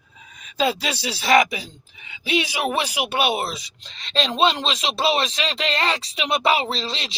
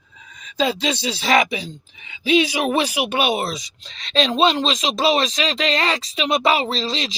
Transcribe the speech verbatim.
that this has happened. These are whistleblowers. And one whistleblower said they asked him about religion.